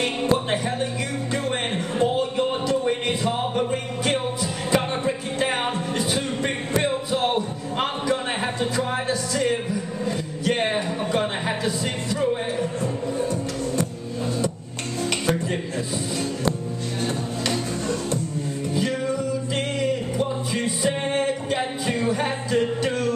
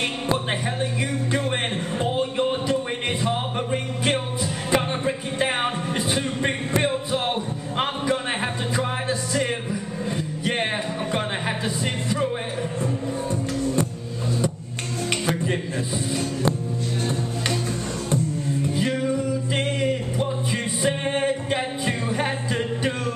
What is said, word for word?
What the hell are you doing? All you're doing is harbouring guilt. Gotta break it down, it's too big built. So I'm gonna have to try to sieve. Yeah, I'm gonna have to sieve through it. Forgiveness. You did what you said that you had to do.